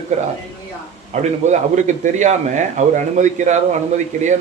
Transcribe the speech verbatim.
இருக்கிறார் அப்படின்னும் போது அவருக்கு தெரியாம அவர் அனுமதிக்கிறாரோ அனுமதிக்கலையோ